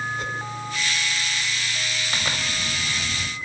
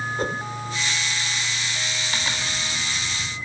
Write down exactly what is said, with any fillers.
(no speech)